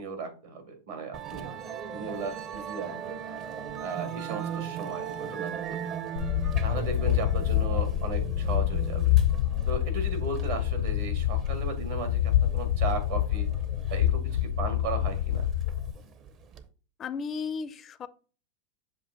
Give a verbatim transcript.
রাখতে হবে। মানে আপনি রিল্যাক্স বিজি রাখবেন এই সমস্ত সময় ঘটনাগুলো, তাহলে দেখবেন যে আপনার জন্য অনেক সহজ হয়ে যাবে। তো একটু যদি বলতেন আসলে যে সকালে বা দিনের মাঝে কি আপনার কোনো চা, কফি বা এরকম কিছু কি পান করা হয় কিনা? আমি স